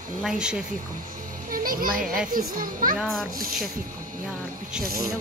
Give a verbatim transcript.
الله يشافيكم والله يعافيكم يا رب تشافيكم يا رب تشافينا.